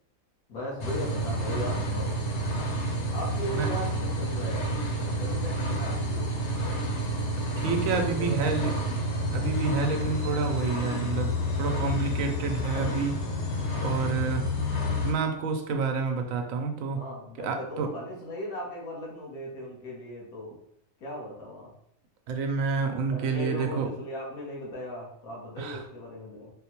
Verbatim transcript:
बस बढ़िया। ठीक है, अभी भी है अभी भी है लेकिन थोड़ा वही है, मतलब थोड़ा कॉम्प्लिकेटेड है अभी। और मैं आपको उसके बारे में बताता हूँ तो हाँ क्या अच्छा, तो तो बातें सुनाइए ना, आप एक बार लखनऊ गए थे उनके लिए, तो क्या हुआ था वहाँ? अरे मैं उनके मैंने लिए, देखो, बैकग्राउंड स्टोरी सुनी, आपने नहीं बताया, तो आप बताइए उसके बारे में जरा।